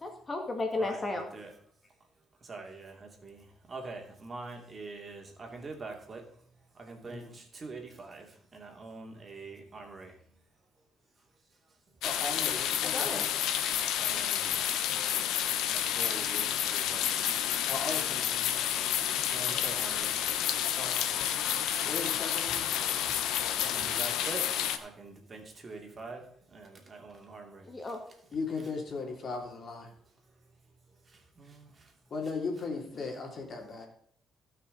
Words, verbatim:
That's poker making that sound. Do it. Sorry, yeah, that's me. Okay, mine is I can do a backflip. I can bench two eighty-five, and I own a armory. I can bench two eighty-five, and I own an armory. You, oh. you can bench two eighty-five with a line. Mm. Well, no, you're pretty fit. I'll take that back.